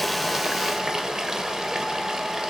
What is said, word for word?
(no speech)